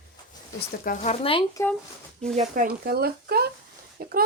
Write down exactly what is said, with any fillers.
Ось така гарненька, м'якенька, легка. Якраз